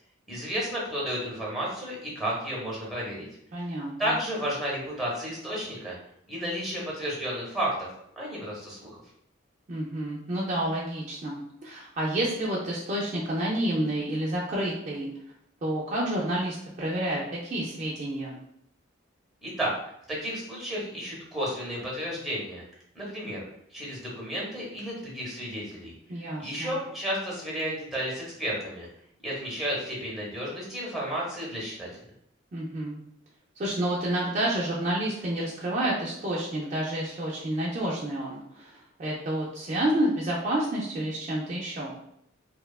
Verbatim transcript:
Известно, кто дает информацию и как ее можно проверить. Понятно. Также важна репутация источника и наличие подтвержденных фактов, а не просто слухов. Мгм. Ну да, логично. А если вот источник анонимный или закрытый, то как журналисты проверяют такие сведения? Итак, в таких случаях ищут косвенные подтверждения, например, через документы или других свидетелей. Ясно. Еще часто сверяют детали с экспертами и отмечают степень надежности информации для читателя. Мгм. Слушай, ну вот иногда же журналисты не раскрывают источник, даже если очень надежный он. Это вот связано с безопасностью или с чем-то еще?